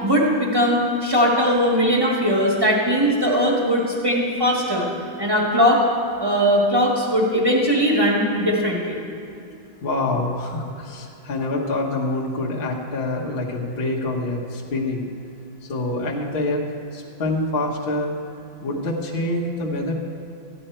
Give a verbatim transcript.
would become shorter over million of years. That means the Earth would spin faster, and our clock uh, clocks would eventually run differently. Wow, I never thought the moon could act uh, like a brake on the Earth spinning. So, and if the Earth spun faster, would that change the weather?